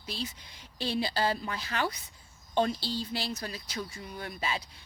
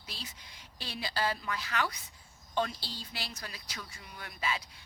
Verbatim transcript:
these in um, my house on evenings when the children were in bed.